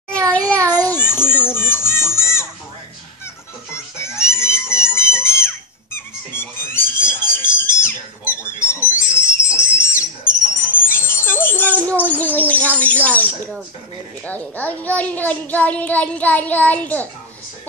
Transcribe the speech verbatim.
Go, go, go, go, go, go, go, go, go, go, go.